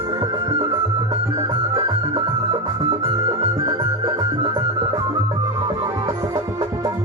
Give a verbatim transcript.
(no speech)